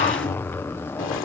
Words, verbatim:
(no speech)